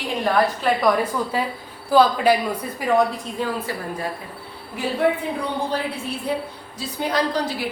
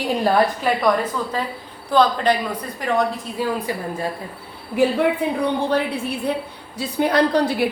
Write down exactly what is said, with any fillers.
Enlarge clitoris होता है तो आपका डायग्नोसिस फिर और भी चीज़ें उनसे बन जाते हैं। गिलबर्ट सिंड्रोम वो वाली डिजीज़ है जिसमें अनकॉन्जुगेटेड